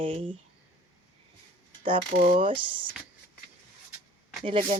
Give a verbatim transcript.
Tapos, nilagyan